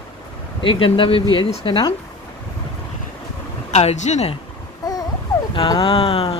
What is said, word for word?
एक गंदा बेबी है जिसका नाम अर्जुन है। हाँ